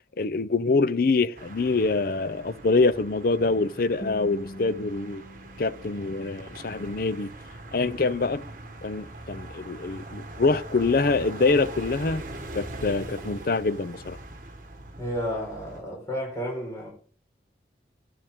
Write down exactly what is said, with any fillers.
ال- الجمهور ليه ليه آه، افضليه في الموضوع ده، والفرقه والاستاد والكابتن وصاحب النادي ايا كان بقى. كان كان ال- ال- الروح كلها، الدايره كلها كانت كانت ممتعه جدا بصراحه. هي فعلا كلام